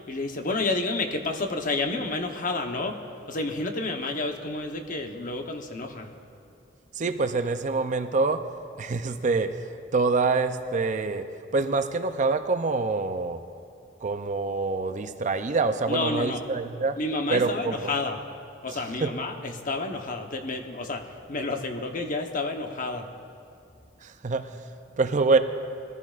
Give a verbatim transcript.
Y le dice, bueno, ya díganme qué pasó, pero o sea, ya mi mamá enojada, ¿no? O sea, imagínate mi mamá, ya ves cómo es de que luego cuando se enoja. Sí, pues en ese momento, este, toda, este, pues más que enojada como, como distraída, o sea, bueno, no, no, no distraída. Mi mamá pero estaba como... enojada, o sea, mi mamá estaba enojada, me, o sea, me lo aseguró que ya estaba enojada. Pero bueno,